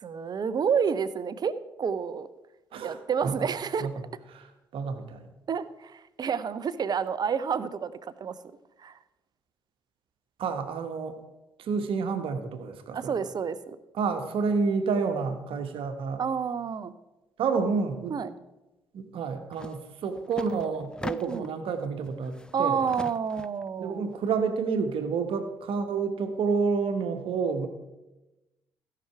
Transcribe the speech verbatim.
すごいですね。結構やってますね。バカみたい。いや、もしかしてあの、アイハーブとかって買ってます？あ、あの、通信販売のとこですか、あ、そうです、それは。そうです。あ、それに似たような会社あが、あ、多分、はい。うはい、あの、そこの広告もうん。何回か見たことあっあて、で、僕も比べてみるけど、僕が買うところの方